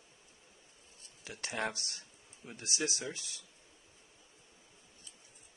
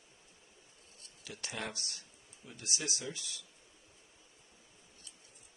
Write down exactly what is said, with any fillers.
the tabs with the scissors.